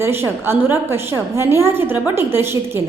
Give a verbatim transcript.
दिग्दर्शक अनुराग कश्यप यांनी हा चित्रपट दिग्दर्शित केला.